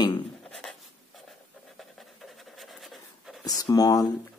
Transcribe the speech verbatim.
Small